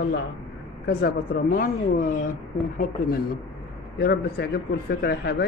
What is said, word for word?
طلع كذا برطمان ونحط منه. يا رب تعجبكم الفكرة يا حبايبي.